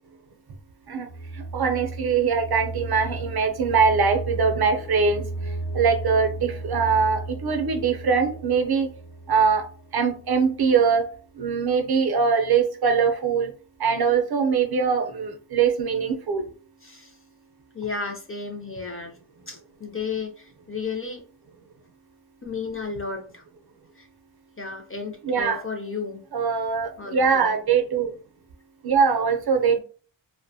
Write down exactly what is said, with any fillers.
Honestly, I can't ima- imagine my life without my friends. Like, uh, dif- uh, it would be different, maybe uh, em- emptier, maybe uh, less colorful, and also maybe uh, mm, less meaningful. Yeah, same here. They really mean a lot. Yeah, and uh, Yeah, for you uh, also. yeah, they do. Yeah, also they.